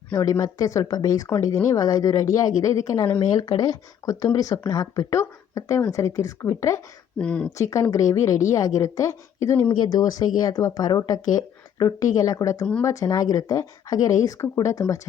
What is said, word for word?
ನೋಡಿ ಮತ್ತೆ ಸ್ವಲ್ಪ ಬೇಯಿಸ್ಕೊಂಡಿದ್ದೀನಿ. ಇವಾಗ ಇದು ರೆಡಿಯಾಗಿದೆ. ಇದಕ್ಕೆ ನಾನು ಮೇಲ್ಗಡೆ ಕೊತ್ತಂಬರಿ ಸೊಪ್ಪನ್ನ ಹಾಕಿಬಿಟ್ಟು ಮತ್ತೆ ಒಂದು ಸರಿ ತಿರ್ಸ್ಬಿಟ್ರೆ ಚಿಕನ್ ಗ್ರೇವಿ ರೆಡಿಯಾಗಿರುತ್ತೆ. ಇದು ನಿಮಗೆ ದೋಸೆಗೆ ಅಥವಾ ಪರೋಟಕ್ಕೆ, ರೊಟ್ಟಿಗೆಲ್ಲ ಕೂಡ ತುಂಬ ಚೆನ್ನಾಗಿರುತ್ತೆ. ಹಾಗೆ ರೈಸ್ಗೂ ಕೂಡ ತುಂಬ